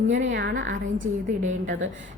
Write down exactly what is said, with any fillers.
ഇങ്ങനെയാണ് അറേഞ്ച് ചെയ്ത് ഇടേണ്ടത്.